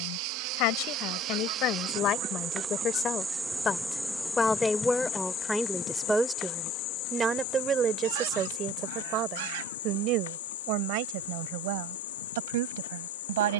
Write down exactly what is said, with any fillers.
had she had any friends like-minded with herself. But, while they were all kindly disposed to her, none of the religious associates of her father, who knew, or might have known her well, approved of her. But